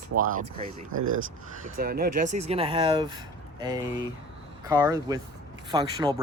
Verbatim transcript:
It's wild. It's crazy. It is. But uh, no, Jesse's going to have a car with functional